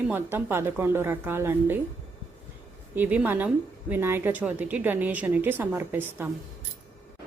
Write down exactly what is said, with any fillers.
మొత్తం పదకొండు రకాలండి. ఇవి మనం వినాయక చవితికి గణేశునికి సమర్పిస్తాం.